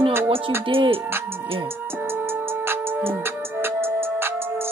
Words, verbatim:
You know what you did. Yeah. Mm.